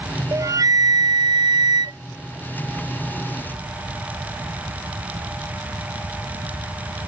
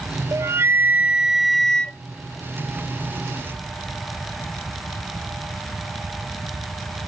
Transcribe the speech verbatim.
(no speech)